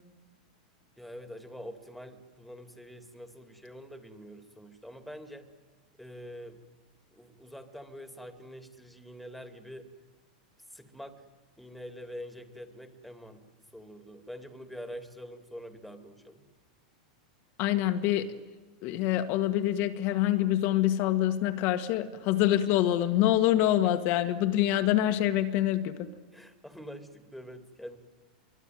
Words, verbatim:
Ya evet, acaba optimal kullanım seviyesi nasıl bir şey, onu da bilmiyoruz sonuçta. Ama bence e, uzaktan böyle sakinleştirici iğneler gibi sıkmak, iğneyle ve enjekte etmek en mantıklısı olurdu. Bence bunu bir araştıralım, sonra bir daha konuşalım. Aynen, bir e, olabilecek herhangi bir zombi saldırısına karşı hazırlıklı olalım. Ne olur ne olmaz yani. Bu dünyadan her şey beklenir gibi. Anlaştık, evet. Kendine